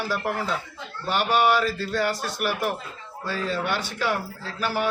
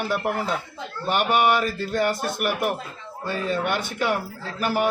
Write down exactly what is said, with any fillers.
తప్పకుండా బాబావారి దివ్య ఆశీస్సులతో వార్షిక యజ్ఞ